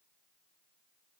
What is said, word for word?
(no speech)